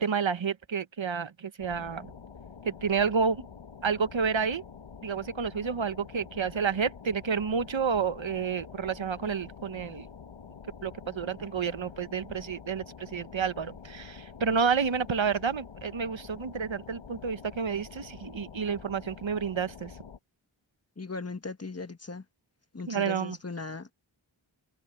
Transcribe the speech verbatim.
tema de la J E T que, que, ha, que, sea, que tiene algo, algo que ver ahí, digamos que con los juicios o algo que, que hace la J E T, tiene que ver mucho eh, relacionado con el, con el lo que pasó durante el gobierno pues del, presi del expresidente Álvaro. Pero no, dale, Jimena, pues la verdad me, me gustó, muy interesante el punto de vista que me diste y, y, y la información que me brindaste. Igualmente a ti, Yaritza. Muchas dale, gracias, no. Fue nada.